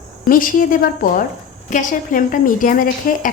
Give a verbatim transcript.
মিশিয়ে দেবার পর গ্যাসের ফ্লেমটা মিডিয়ামে রেখে